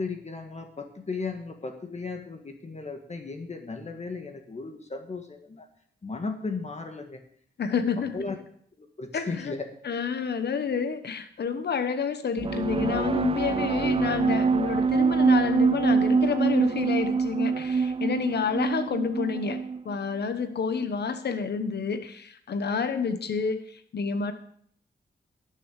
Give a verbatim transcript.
அடிக்கிறாங்களா, பத்து கல்யாணங்கள பத்து கல்யாணத்துல கெட்டி மேல விட்டேன். எங்க நல்ல வேளை எனக்கு ஒரு சந்தோஷம் என்னன்னா, மணப்பெண் மாறலங்க. அப்பலாம் பிரச்சனை இல்ல. ஆ அதாவது ரொம்ப அழகாவே சொல்லிட்டு இருந்தீங்க. நான் வந்து உண்மையாவே நான் அந்த உங்களோட திருமண நாள் அன்னைக்கு நான் அங்க இருக்கிற மாரி ஒரு ஃபீல் ஆயிருச்சுங்க. ஏன்னா நீங்க அழகா கொண்டு போனீங்க. வ அதாவது கோயில் வாசல்ல இருந்து அங்க ஆரம்பிச்சு, நீங்க மட்